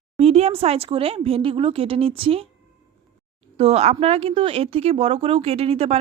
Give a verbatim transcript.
Medium size করে ভেন্ডিগুলো কেটে নিচ্ছি। তো আপনারা কিন্তু এর থেকে বড় করেও কেটে নিতে পারেন।